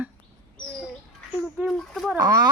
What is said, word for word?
Oh.